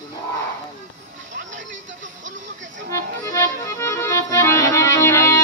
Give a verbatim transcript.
(no speech)